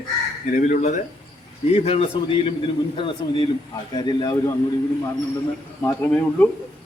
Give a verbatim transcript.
നിലവിലുള്ളത്. ഈ ഭരണസമിതിയിലും ഇതിന് മുൻ ഭരണസമിതിയിലും ആൾക്കാരെല്ലാവരും അങ്ങോട്ടും ഇങ്ങോട്ടും മാറുന്നുണ്ടെന്ന് മാത്രമേ ഉള്ളൂ.